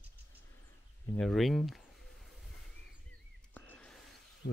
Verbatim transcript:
in a ring.